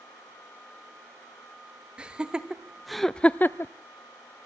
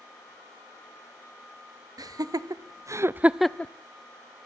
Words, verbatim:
(no speech)